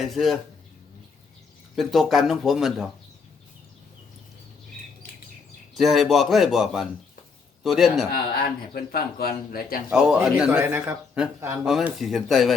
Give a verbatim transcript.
เสื้อเป็นตัวกันของผมมันเถอะจะให้บอกเลยบอกมันตัวเด่นเนี่ยอ่านให้เพิ่นฟังก่อนแล้วจังเอาอันนั้นนะครับอ่านเอามันสิเขียนใต้ไว้